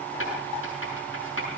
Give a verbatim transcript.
(no speech)